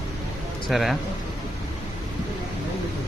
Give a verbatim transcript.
సరే